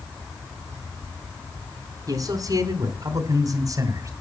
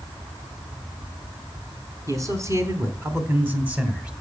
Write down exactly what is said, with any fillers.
He associated with publicans and sinners.